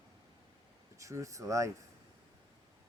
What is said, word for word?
the truth to life.